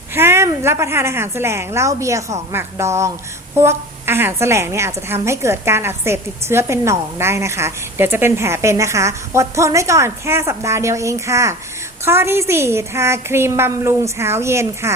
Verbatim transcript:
ห้ามรับประทานอาหารแสลงเหล้าเบียร์ของหมักดองพวกอาหารแสลงเนี่ยอาจจะทำให้เกิดการอักเสบติดเชื้อเป็นหนองได้นะคะเดี๋ยวจะเป็นแผลเป็นนะคะอดทนไว้ก่อนแค่สัปดาห์เดียวเองค่ะข้อที่สี่ทาครีมบำรุงเช้าเย็นค่ะ